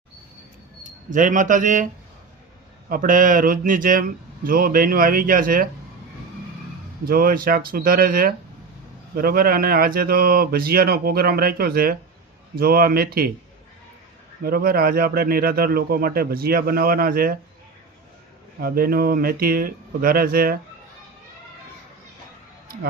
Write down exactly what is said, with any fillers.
જય માતાજી। આપણે રોજની જેમ જો બહેનો આવી ગયા છે, જો શાક સુધારે છે બરાબર। અને આજે તો ભજીયાનો પ્રોગ્રામ રાખ્યો છે, જો આ મેથી બરાબર। આજે આપણે નિરાધાર લોકો માટે ભજીયા બનાવવાના છે। આ બહેનો મેથી વઘારે છે।